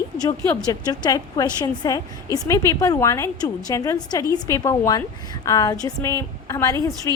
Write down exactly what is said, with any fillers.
जो कि objective type questions है। इसमें paper one and to general studies paper one जिसमें हमारी हिस्ट्री